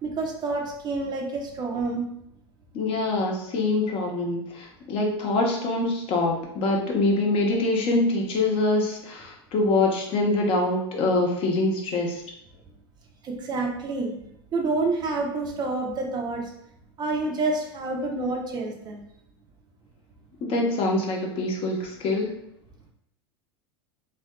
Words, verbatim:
because thoughts came like a storm. Yeah, same problem. Like thoughts don't stop, but maybe meditation teaches us to watch them without uh, feeling stressed. Exactly. You don't have to stop the thoughts, or you just have to not chase them. That sounds like a peaceful skill.